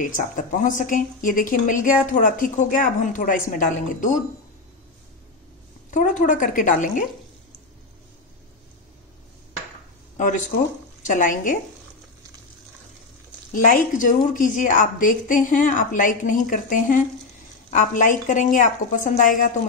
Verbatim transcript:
Dates आप तक पहुंच सकें। ये देखिए मिल गया, थोड़ा थिक हो गया। अब हम थोड़ा इसमें डालेंगे दूध, थोड़ा थोड़ा करके डालेंगे और इसको चलाएंगे। लाइक जरूर कीजिए, आप देखते हैं, आप लाइक नहीं करते हैं। आप लाइक करेंगे, आपको पसंद आएगा तो